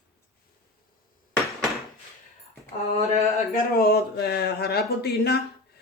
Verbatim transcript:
और अगर वो हरा पुदीना